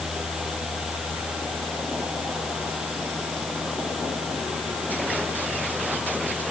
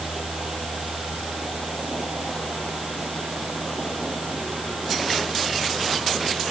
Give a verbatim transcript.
(no speech)